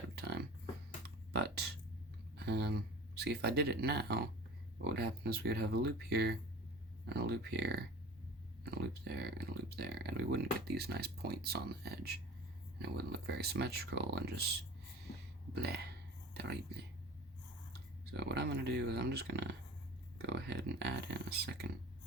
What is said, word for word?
of time. But, um, see, if I did it now, what would happen is we would have a loop here, and a loop here, and a loop there, and a loop there, and we wouldn't get these nice points on the edge. And it wouldn't look very symmetrical, and just bleh, terrible. So what I'm going to do is I'm just going to go ahead and add in a second